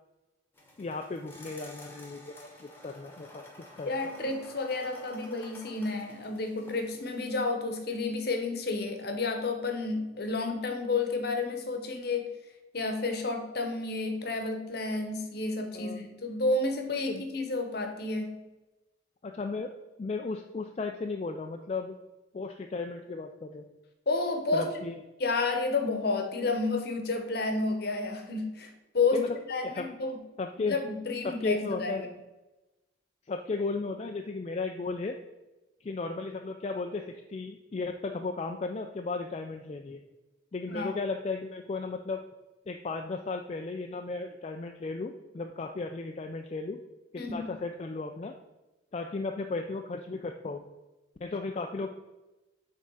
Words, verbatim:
यहाँ पे घूमने जाना है, ट्रिप करना है, यार ट्रिप्स वगैरह का भी वही सीन है। अब देखो ट्रिप्स में भी जाओ तो उसके लिए भी सेविंग्स चाहिए। अब या तो अपन लॉन्ग टर्म गोल के बारे में सोचेंगे या फिर शॉर्ट टर्म ये ट्रैवल प्लान्स, ये सब चीजें, तो दो में से कोई एक ही चीज हो पाती है। अच्छा, मैं मैं उस उस टाइप से नहीं बोल रहा हूँ, मतलब पोस्ट रिटायरमेंट की बात कर रहा हूँ। ओ पोस्ट, मतलब कि यार ये तो बहुत ही लंबा फ्यूचर प्लान हो गया यार। नहीं, पोस्ट मतलब रिटायरमेंट सब तो सबके मतलब ड्रीम सबके प्लेस इसमें हो होता है, जाएगा। सबके गोल में होता है। जैसे कि मेरा एक गोल है कि नॉर्मली सब लोग क्या बोलते हैं, सिक्सटी ईयर तक हमको काम करना है, उसके बाद रिटायरमेंट लेनी है। लेकिन मेरे को क्या हाँ लगता है कि मेरे को है ना, मतलब एक पाँच दस साल पहले ही ना मैं रिटायरमेंट ले लूँ, मतलब काफ़ी अर्ली रिटायरमेंट ले लूँ, इतना अच्छा हम्म, सेट कर लूँ अपना, ताकि मैं अपने पैसे को खर्च भी कर पाऊँ। नहीं तो फिर काफ़ी लोग